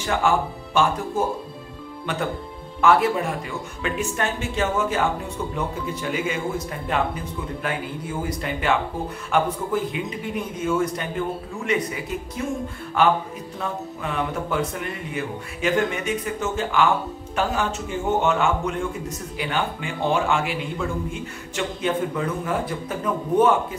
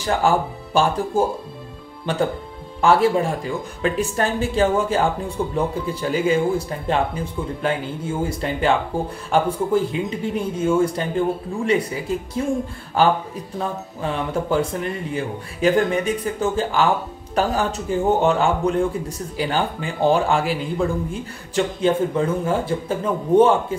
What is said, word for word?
आप बातों को मतलब आगे बढ़ाते हो, बट इस टाइम पे क्या हुआ कि आपने उसको ब्लॉक करके चले गए हो, इस टाइम पे आपने उसको रिप्लाई नहीं दी हो, इस टाइम पे आपको आप उसको कोई हिंट भी नहीं दिए हो, इस टाइम पे वो क्लूलेस है कि क्यों आप इतना आ, मतलब पर्सनली लिए हो। या फिर मैं देख सकता हूँ कि आप तंग आ चुके हो और आप बोले हो कि दिस इज एनफ, मैं और आगे नहीं बढ़ूंगी जब या फिर बढ़ूंगा जब तक ना वो आपके